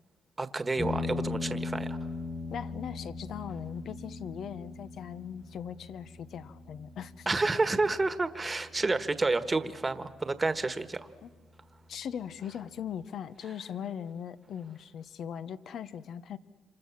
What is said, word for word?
啊，肯定有啊，要不怎么吃米饭呀？那那谁知道呢？你毕竟是一个人在家，你就会吃点水饺，反正吃点水饺要就米饭吗？不能干吃水饺。吃点水饺就米饭，这是什么人的饮食习惯？这碳水加碳